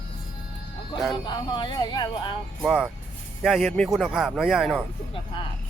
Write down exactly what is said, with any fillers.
การเอาหอยเลยย่าบ่เอาบ่ย่าเฮ็ดมีคุณภาพเนาะย่าเนาะคุณภาพ